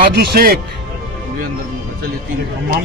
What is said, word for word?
राजू शेख चलिए तीन